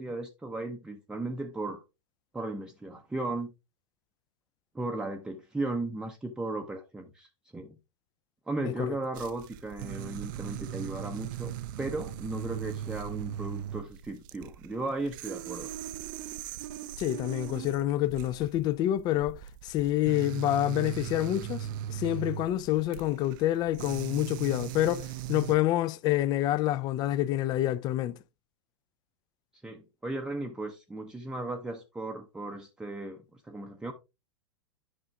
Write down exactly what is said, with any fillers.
Esto va a ir principalmente por, por la investigación, por la detección, más que por operaciones, sí. Hombre, Es creo que habrá correcto. robótica, eh, evidentemente, que ayudará mucho, pero no creo que sea un producto sustitutivo. Yo ahí estoy de acuerdo. Sí, también considero lo mismo que tú, no sustitutivo, pero sí va a beneficiar a muchos siempre y cuando se use con cautela y con mucho cuidado. Pero no podemos eh, negar las bondades que tiene la I A actualmente. Sí. Oye, Reni, pues muchísimas gracias por, por este, esta conversación.